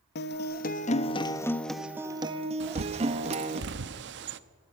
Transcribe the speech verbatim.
(no speech)